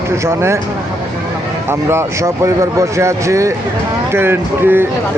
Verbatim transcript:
স্টেশনে আমরা সপরিবার বসে আছি। ট্রেনটি